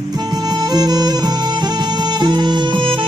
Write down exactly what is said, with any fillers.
(no speech)